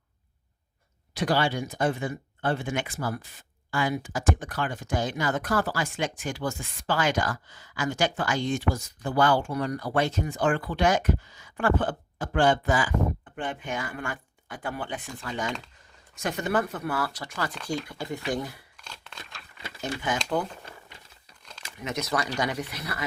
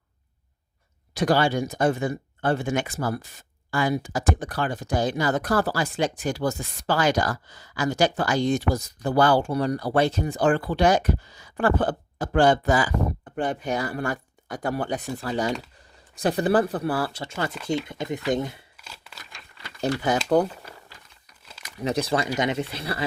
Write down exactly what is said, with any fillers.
to guidance over the over the next month, and I ticked the card of the day. Now, the card that I selected was the Spider, and the deck that I used was the Wild Woman Awakens Oracle deck. But I put a, a blurb there, a blurb here, and when I I done what lessons I learned. So for the month of March, I tried to keep everything in purple. You know, just writing down everything that I